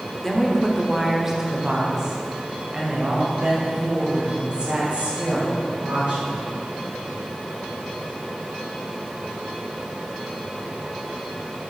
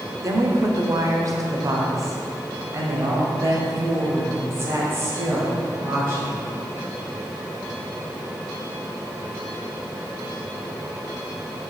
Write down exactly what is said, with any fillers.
Then we put the wires to the box, and they all bent forward and sat still, watching.